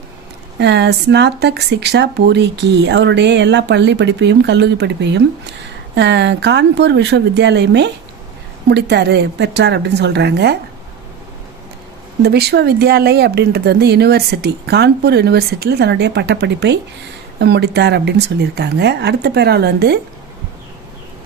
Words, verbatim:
ஸ்நாத்தக் சிக்ஷா பூரி கி, அவருடைய எல்லா பள்ளி படிப்பையும் கல்லூரி படிப்பையும் கான்பூர் விஸ்வவித்யாலயமே முடித்தார் பெற்றார் அப்படின்னு சொல்கிறாங்க. இந்த விஸ்வவித்யாலய் அப்படின்றது வந்து யூனிவர்சிட்டி, கான்பூர் யூனிவர்சிட்டியில் தன்னுடைய பட்டப்படிப்பை முடித்தார் அப்படின்னு சொல்லியிருக்காங்க. அடுத்த பேரால் வந்து